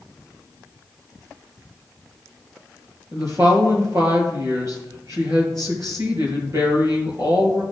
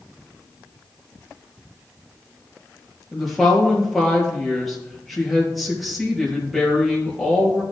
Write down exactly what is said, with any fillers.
In the following five years, she had succeeded in burying all